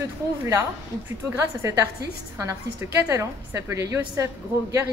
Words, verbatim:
se trouve là, ou plutôt grâce à cet artiste, un artiste catalan qui s'appelait Josep Gro Garriga.